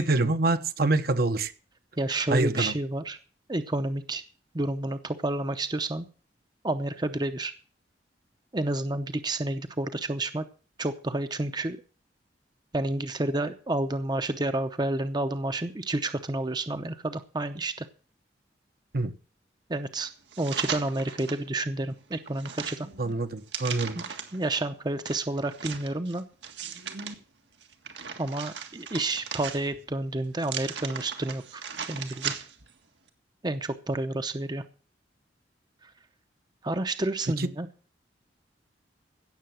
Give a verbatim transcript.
ederim ama Amerika'da olur. Ya şöyle Hayır bir demem. şey var. Ekonomik durumunu toparlamak istiyorsan Amerika birebir. En azından bir iki sene gidip orada çalışmak çok daha iyi. Çünkü yani İngiltere'de aldığın maaşı diğer Avrupa yerlerinde aldığın maaşın iki üç katını alıyorsun Amerika'da. Aynı işte. Hı. Evet. O açıdan Amerika'yı da bir düşün derim. Ekonomik açıdan. Anladım. Anladım. Yaşam kalitesi olarak bilmiyorum da. Ama iş paraya döndüğünde Amerika'nın üstüne yok. Benim bildiğim. En çok parayı orası veriyor. Araştırırsın Peki, yine.